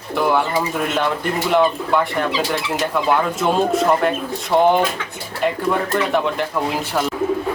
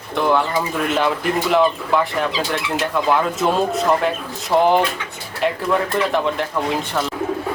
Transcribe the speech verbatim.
তো আলহামদুলিল্লাহ ডিমগুলো বাসায় আপনাদের একদিন দেখাবো, আরো জমুক সব এক সব একেবারে করে তারপর দেখাবো ইনশাল্লাহ।